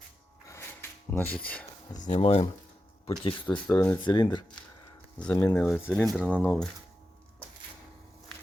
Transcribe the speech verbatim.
Значить, знімаємо потік з тої сторони циліндр. Замінили циліндр на новий.